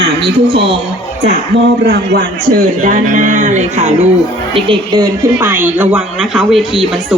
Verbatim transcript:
มีผู้ปกครองจะมอบรางวัลเชิญด้านหน้าเลยค่ะลูกเด็กๆเดินขึ้นไประวังนะคะเวทีมันสูง